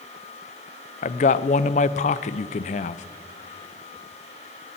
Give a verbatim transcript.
I've got one in my pocket you can have.